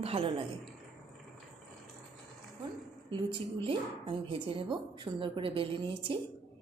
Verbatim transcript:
ভালো লাগে। এখন লুচিগুলি আমি ভেজে নেব। সুন্দর করে বেলে নিয়েছি।